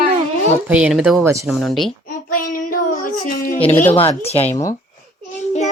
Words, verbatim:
ముప్పై ఎనిమిదవ వచనం నుండి ఎనిమిదవ అధ్యాయము